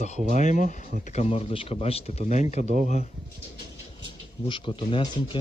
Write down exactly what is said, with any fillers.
Заховаємо. Ось така мордочка, бачите, тоненька, довга, вушко тонесеньке.